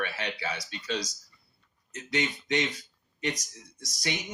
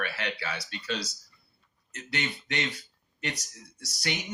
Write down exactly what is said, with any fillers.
ahead, guys, because they've they've it's Satan